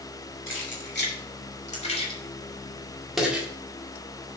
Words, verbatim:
(no speech)